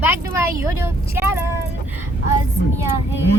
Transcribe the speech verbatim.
Back to my YouTube channel. आज मी आहे